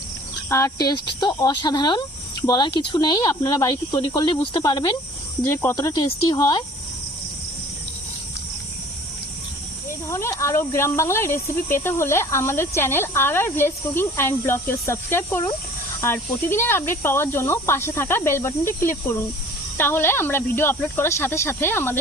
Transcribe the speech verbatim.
আর test তো অসাধারণ, বলার কিছু নেই। আপনারা বাড়িতে তৈরি করলে বুঝতে পারবেন যে কতটা টেস্টি হয়। এই ধরনের আরও গ্রাম বাংলার রেসিপি পেতে হলে আমাদের channel R R village cooking and ব্লগকে subscribe করুন, আর প্রতিদিনের আপডেট পাওয়ার জন্য পাশে থাকা বেল বাটনটি ক্লিক করুন। তাহলে আমরা ভিডিও আপলোড করার সাথে সাথে আমাদের